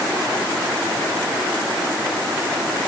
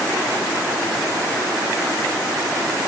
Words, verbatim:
(no speech)